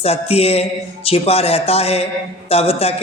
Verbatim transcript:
सत्य छिपा रहता है तब तक